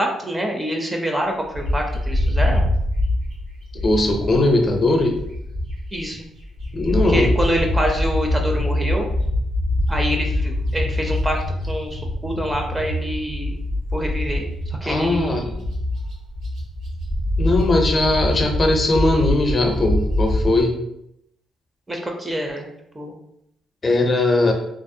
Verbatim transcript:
pacto, né? E eles revelaram qual foi o pacto que eles fizeram? O Sukuna e o Itadori? Isso. Não. Porque quando ele quase o Itadori morreu, aí ele, ele fez um pacto com o Sukuna lá pra ele por reviver. Só que ah. ele... Não, mas já, já apareceu no anime já, pô. Qual foi? Mas qual que era? Tipo... Era...